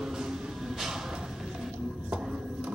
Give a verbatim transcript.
(no speech)